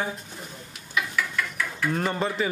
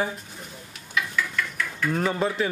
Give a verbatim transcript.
number तीन